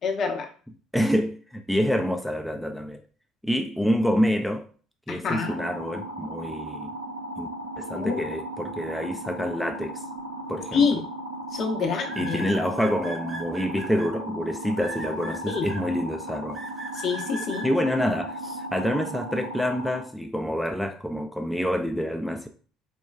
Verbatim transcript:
es verdad. Y es hermosa la planta también. Y un gomero, que ese es un Ajá. árbol muy interesante que, porque de ahí sacan látex, por ejemplo. Sí, son Y tiene grandes. la hoja como muy, viste, gru- gruesita, si la conoces. Es Sí, muy lindo ese árbol. sí, sí, Y sí. bueno, nada, al traerme esas tres plantas y como verlas como conmigo, literal, me hace